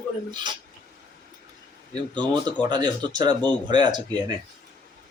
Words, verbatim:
তোমার তো কটা যে হতচ্ছাড়া বউ ঘরে আছে কি এনে